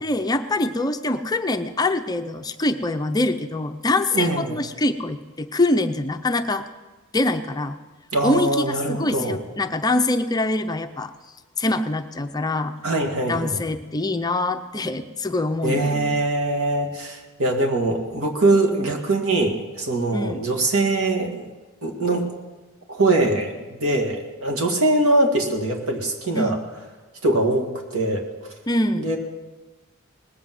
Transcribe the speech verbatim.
で、やっぱりどうしても訓練である程度低い声は出るけど、男性ほどの低い声って訓練じゃなかなか出ないから、音域がすごい強い。なんか男性に比べればやっぱ狭くなっちゃうから、はいはいはい、男性っていいなってすごい思う。えー、いやでも僕逆にその、うん、女性の声で女性のアーティストでやっぱり好きな人が多くて、うん、で